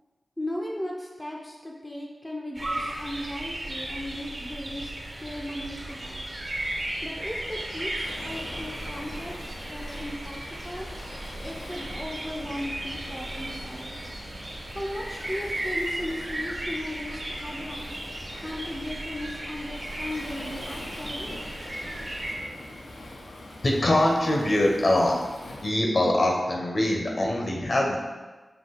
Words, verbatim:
Knowing what steps to take can reduce anxiety and make the risk feel manageable. But if the kids are too complex or impossible, it could overwhelm people instead. How much do you think sensationalist headlines contribute to misunderstanding the actual risks? They contribute a lot. People often read only headlines